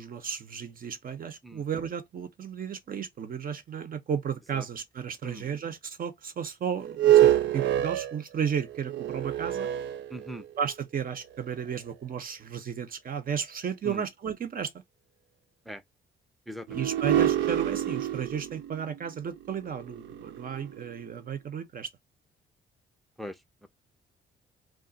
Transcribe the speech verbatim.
os nossos vizinhos em Espanha, acho que o governo já tomou outras medidas para isto. Pelo menos acho que na, na compra de Exato. casas para Hum. estrangeiros, acho que só, que só, só, ou seja, em Portugal, se um estrangeiro queira comprar uma casa, Uhum. basta ter, acho que também na mesma, como os residentes cá, dez por cento e o Hum. resto o banco empresta. É, E em exatamente. Espanha acho que já não é assim. Os estrangeiros têm que pagar a casa na totalidade. Não, não há, em- a, a banca não empresta. Pois.